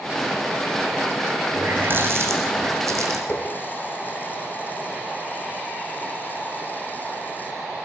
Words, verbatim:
(no speech)